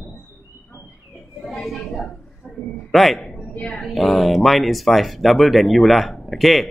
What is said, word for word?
Right? Yeah. Uh, mine is five. Double than you lah. Okay.